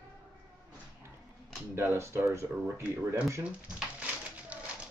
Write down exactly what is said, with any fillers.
Dallas Stars rookie redemption.